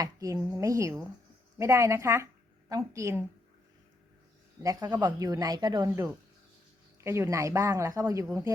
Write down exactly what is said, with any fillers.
กินไม่หิวไม่ได้นะคะต้องกินและเขาก็บอกอยู่ไหนก็โดนดุก็อยู่ไหนบ้างล่ะเขาบอกอยู่กรุงเทพ